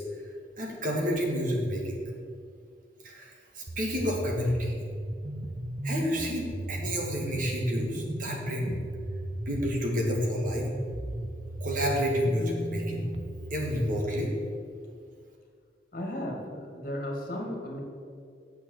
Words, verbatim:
and community music making. Speaking of community, have you seen any of the initiatives that bring people together for live, collaborative music making, even remotely? I have. There are some